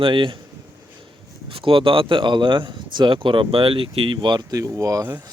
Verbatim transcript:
в неї вкладати, але це корабель, який вартий уваги.